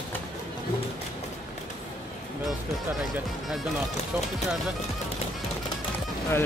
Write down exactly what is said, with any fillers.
Biraz göstererek geldim. Her zaman çok dışarıda.